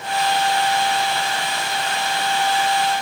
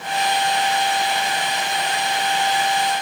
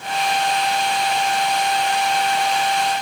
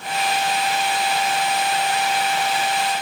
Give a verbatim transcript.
(no speech)